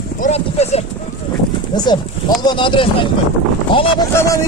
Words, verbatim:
Murat Besem. Besem. Balvan adres nakli. Ama bu kadar